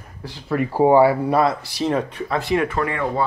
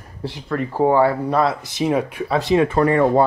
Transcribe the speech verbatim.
This is pretty cool. I have not seen a, I've seen a tornado watch.